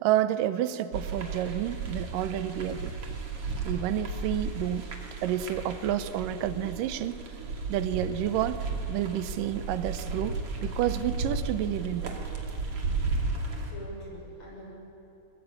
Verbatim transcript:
uh, that every step of our journey will already be a gift. Even if we don't receive applause or recognition, the real reward will be seeing others grow because we chose to believe in them.